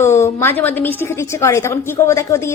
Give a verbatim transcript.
মাঝে মধ্যে মিষ্টি খেতে ইচ্ছে করে, তখন কি করবো তাকে ওদিকে